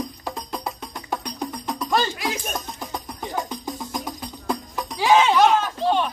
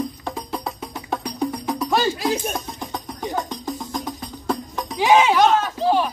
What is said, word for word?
Hey! Hey! Yeah! Oh!